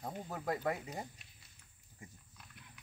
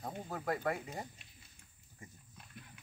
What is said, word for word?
Kamu berbaik-baik dengan